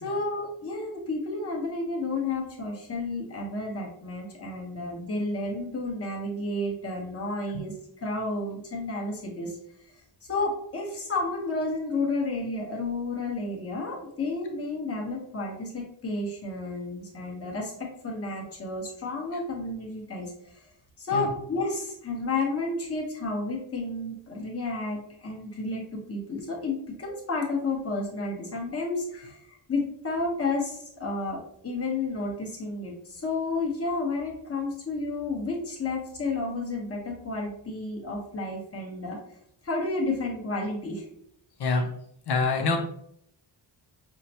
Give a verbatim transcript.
So yeah, the people in urban area don't have social ever that much, and uh, they learn to navigate uh, noise, crowds, and diversities. So if someone grows in rural area, rural area, they may develop qualities like patience and uh, respect for nature, stronger community ties. Yeah. So yes, environment shapes how we think, react, and relate to people. So it becomes part of our personality. Sometimes without us uh, even noticing it. So yeah, when it comes to you, which lifestyle offers a better quality of life, and uh, how do you define quality? Yeah. Uh, you know,